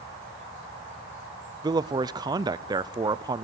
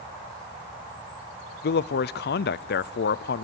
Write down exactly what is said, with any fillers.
Villefort's conduct, therefore, upon